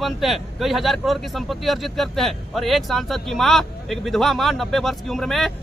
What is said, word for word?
बनते हैं, कई हजार करोड़ की संपत्ति अर्जित करते हैं और एक सांसद की मां, एक विधवा मां नब्बे वर्ष की उम्र में